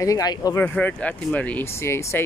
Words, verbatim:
I think I overheard Ate Marie say, say